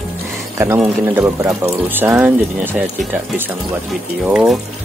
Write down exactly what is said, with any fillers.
karena mungkin ada beberapa urusan jadinya saya tidak bisa membuat video.